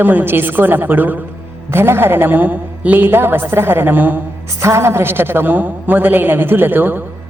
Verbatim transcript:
చేసుకోనప్పుడు ధనహరణము లేదా వస్త్రహరణము, స్థానభ్రష్టత్వము మొదలైన విధులతో